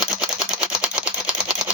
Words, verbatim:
(no speech)